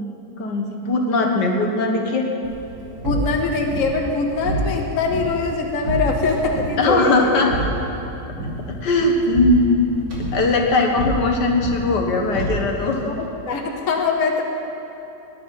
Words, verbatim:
कौन सी? भूतनाथ में। भूतनाथ देखिए? भूतनाथ भी देखी है, बट भूतनाथ में इतना नहीं रोई हूँ जितना मैं अलग टाइप ऑफ इमोशन शुरू हो गया भाई तेरा तो। मैं तो